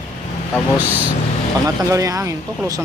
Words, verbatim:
Tapos pag natanggal yung hangin, tuklasan